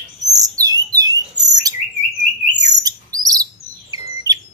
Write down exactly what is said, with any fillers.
(no speech)